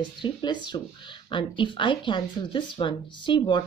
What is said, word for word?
three plus two, and if I cancel this one, see what